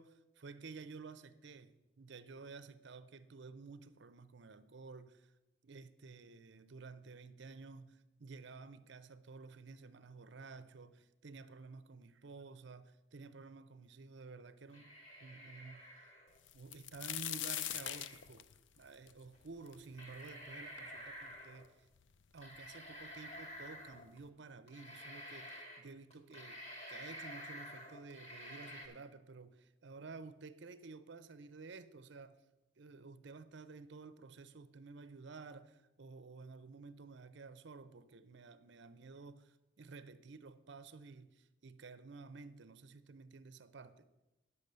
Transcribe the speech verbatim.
fue que ya yo lo acepté, ya yo he aceptado que tuve muchos problemas con el alcohol. Este, durante veinte años llegaba a mi casa todos los fines de semana borracho, tenía problemas con mi esposa, tenía problemas con mis hijos, de verdad que era un, un- un- un- estaba en un lugar caótico, eh, oscuro. Sin embargo, después de la consulta con usted, aunque hace poco tiempo todo cambió para bien. Eso es lo que yo he visto que, que ha hecho mucho el efecto de, de ir a su terapia. Pero ahora, ¿usted cree que yo pueda salir de esto? O sea, eh, usted va a estar en todo el proceso, usted me va a ayudar o, o en algún momento me va a quedar solo porque me da, me da miedo repetir los pasos y, y caer nuevamente. No sé si usted me entiende esa parte.